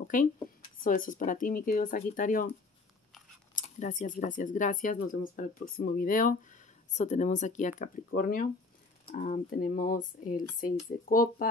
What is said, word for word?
¿ok? So, eso es para ti, mi querido Sagitario. Gracias, gracias, gracias. Nos vemos para el próximo video. So, tenemos aquí a Capricornio. Um, tenemos el seis de copas.